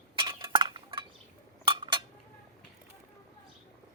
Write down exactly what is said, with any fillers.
(no speech)